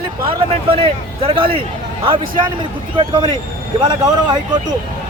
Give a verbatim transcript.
పార్లమెంట్లోనే జరగాలి. ఆ విషయాన్ని మీరు గుర్తుపెట్టుకోమని ఇవాళ గౌరవ హైకోర్టు